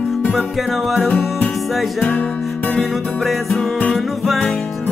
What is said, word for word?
uma pequena hora o que seja, um minuto preso no vento.